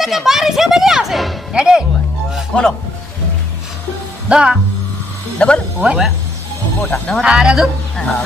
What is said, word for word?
કે બારી છે બની આવશે હેડે ખોલો દા ડબલ ઓય મોટા આરે જો